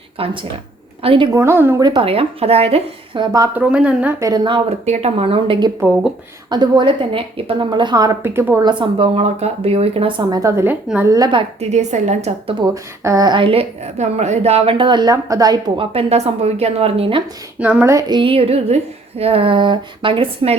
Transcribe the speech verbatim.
കാണിച്ചു തരാം. അതിൻ്റെ ഗുണം ഒന്നും കൂടി പറയാം. അതായത് ബാത്റൂമിൽ നിന്ന് വരുന്ന ആ വൃത്തികെട്ട മണം ഉണ്ടെങ്കിൽ പോകും. അതുപോലെ തന്നെ ഇപ്പം നമ്മൾ ഹാർപ്പിക്ക് പോലുള്ള സംഭവങ്ങളൊക്കെ ഉപയോഗിക്കുന്ന സമയത്ത് അതിൽ നല്ല ബാക്ടീരിയസ് എല്ലാം ചത്തു പോകും. അതിൽ നമ്മൾ ഇതാവേണ്ടതെല്ലാം അതായി പോകും. അപ്പോൾ എന്താ സംഭവിക്കുക എന്ന് പറഞ്ഞു കഴിഞ്ഞാൽ നമ്മൾ ഈ ഒരു ഇത് ഭയങ്കര സ്മെൽ